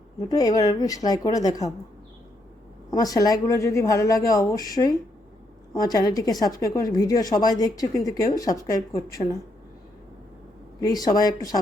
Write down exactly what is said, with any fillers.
দুটো এবার আমি সেলাই করে দেখাবো। আমার সেলাইগুলো যদি ভালো লাগে অবশ্যই আমার চ্যানেলটিকে সাবস্ক্রাইব করে, ভিডিও সবাই দেখছো কিন্তু কেউ সাবস্ক্রাইব করছো না, প্লিজ সবাই একটু